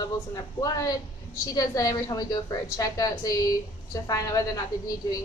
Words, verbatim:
levels in their blood. She does that every time we go for a checkup. They to find out whether or not they need to